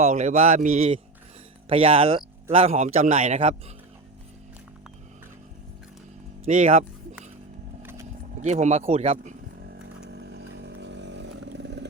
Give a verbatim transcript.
บอกเลยว่ามีพญารากหอมจำหน่ายนะครับนี่ครับเมื่อกี้ผมมาขุดครับ